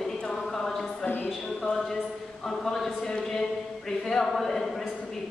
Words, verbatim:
Neonatalologist, radiation oncologist, oncologist surgeon, referable and breast to be